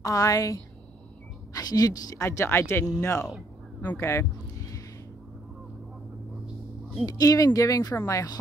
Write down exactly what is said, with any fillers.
I, you, I, I didn't know, okay? Even giving from my heart.